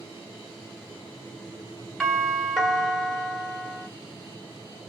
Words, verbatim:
(no speech)